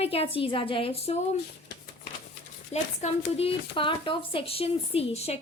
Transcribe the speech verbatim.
क्या चीज आ जाए. So let's come to the part of section C.